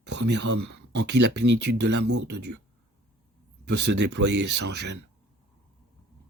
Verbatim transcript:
Premier homme en qui la plénitude de l'amour de Dieu peut se déployer sans gêne.